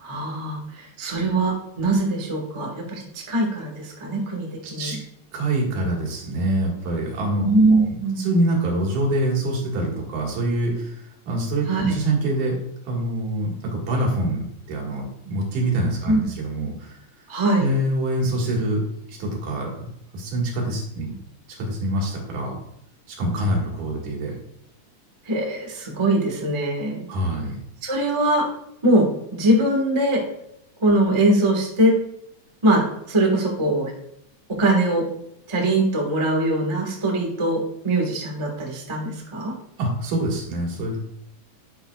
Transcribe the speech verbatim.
ああ、それはなぜでしょうか？やっぱり近いからですかね、国的に。近いからですね、やっぱりあの、うん、うん。普通になんか路上で演奏してたりとか、そういうあのストリートミュージはい。シャン系で、あの、なんかバラフォンってあの、木琴みたいなやつがあるんでうん。すけども、そはい。れを演奏してる人とか、普通に地下鉄に地下鉄にいましたから、しかもかなりのクオリティで。へえ、すごいですね。はい。それはもう自分でこの演奏して、まあ、それこそこう、お金をチャリンともらうようなストリートミュージシャンだったりしたんですか？あ、そうですね。そういう